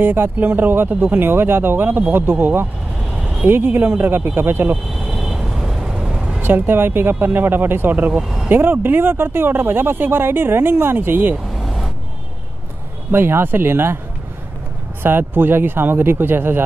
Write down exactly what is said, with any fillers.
एक आध किलोमीटर होगा तो दुख नहीं होगा, ज़्यादा होगा ना तो बहुत दुख होगा। एक ही किलोमीटर का पिकअप है। चलो चलते भाई पिकअप करने फटाफट इस ऑर्डर को। देख रहे हो डिलीवर करते ही ऑर्डर बजा, बस एक बार आईडी रनिंग में आनी चाहिए भाई। यहाँ से लेना है शायद पूजा की सामग्री कुछ ऐसा।